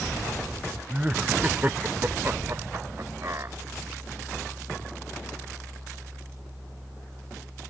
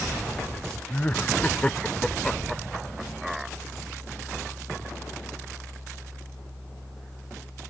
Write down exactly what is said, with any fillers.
(no speech)